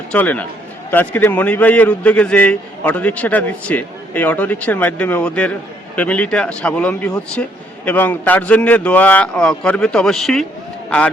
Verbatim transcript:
চলে না। তো আজকের এই মনির ভাইয়ের উদ্যোগে যে অটোরিকশাটা দিচ্ছে, এই অটোরিকশার মাধ্যমে ওদের ফ্যামিলিটা স্বাবলম্বী হচ্ছে এবং তার জন্য দোয়া করবে তো অবশ্যই। আর